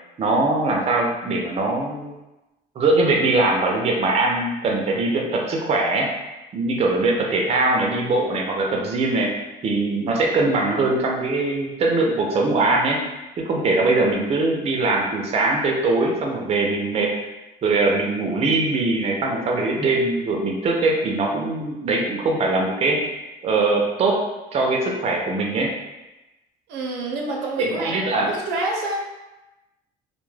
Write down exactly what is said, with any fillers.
nó làm sao để mà nó giữa cái việc đi làm và cái việc mà ăn cần phải đi luyện tập sức khỏe ấy, như kiểu luyện tập thể thao này, đi bộ này, hoặc là tập gym này, thì nó sẽ cân bằng hơn trong cái chất lượng cuộc sống của An nhé. Chứ không thể là bây giờ mình cứ đi làm từ sáng tới tối, xong rồi về mình mệt, rồi là mình ngủ li bì này, xong rồi sau đấy đến đêm rồi mình thức ấy, thì nó cũng đấy cũng không phải là một cái ờ, tốt cho cái sức khỏe của mình ấy. Ừ, nhưng mà công việc Thì của không biết An có là stress á.